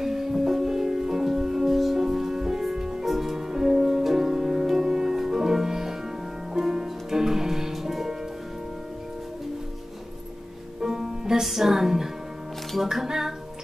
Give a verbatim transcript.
The sun will come out